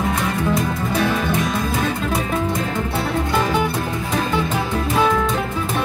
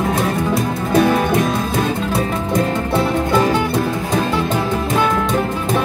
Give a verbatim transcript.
(no speech)